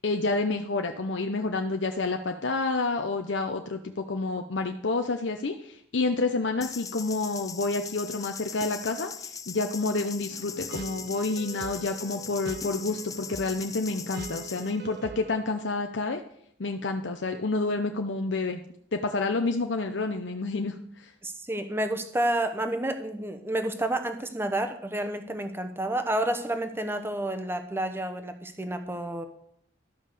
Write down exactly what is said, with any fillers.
eh, ya de mejora, como ir mejorando ya sea la patada o ya otro tipo como mariposas y así. Y entre semanas sí como voy aquí otro más cerca de la casa, ya como de un disfrute, como voy y nado ya como por, por gusto, porque realmente me encanta, o sea, no importa qué tan cansada acabe, me encanta, o sea, uno duerme como un bebé. Te pasará lo mismo con el running, me imagino. Sí, me gusta, a mí me, me gustaba antes nadar, realmente me encantaba. Ahora solamente nado en la playa o en la piscina por,